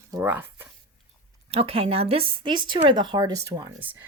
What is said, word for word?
rough. Okay, now this these two are the hardest ones.